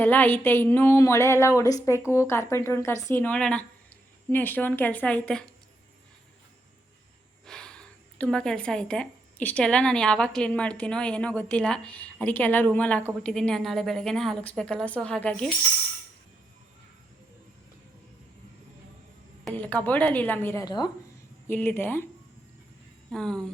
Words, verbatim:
ಎಲ್ಲ ಐತೆ. ಇನ್ನೂ ಮೊಳೆ ಎಲ್ಲ ಓಡಿಸ್ಬೇಕು, ಕಾರ್ಪೆಂಟ್ರನ್ನ ಕರೆಸಿ ನೋಡೋಣ. ಇನ್ನೂ ಎಷ್ಟೊಂದು ಕೆಲಸ ಐತೆ, ತುಂಬ ಕೆಲಸ ಐತೆ. ಇಷ್ಟೆಲ್ಲ ನಾನು ಯಾವಾಗ ಕ್ಲೀನ್ ಮಾಡ್ತೀನೋ ಏನೋ ಗೊತ್ತಿಲ್ಲ. ಅದಕ್ಕೆ ಎಲ್ಲ ರೂಮಲ್ಲಿ ಹಾಕೊಬಿಟ್ಟಿದ್ದೀನಿ. ನಾಳೆ ಬೆಳಗ್ಗೆನೇ ಹಾಲುಗಿಸ್ಬೇಕಲ್ಲ, ಸೊ ಹಾಗಾಗಿ ಇಲ್ಲ ಕಬೋರ್ಡಲ್ಲಿ ಇಲ್ಲ ಮಿರರು, ಇಲ್ಲಿದೆ.